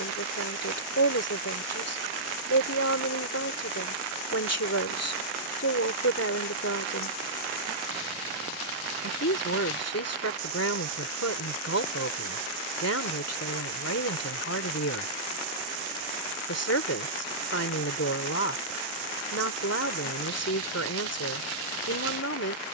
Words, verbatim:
recounted all his adventures, Lady Armine invited him, when she rose, to walk with her in the garden. At these words she struck the ground with her foot, and the gulf opened, down which they went right into the heart of the earth. The servants, finding the door locked, knocked loudly and received for answer, "In one moment